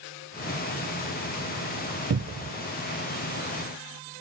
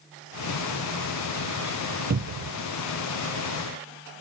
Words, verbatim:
(no speech)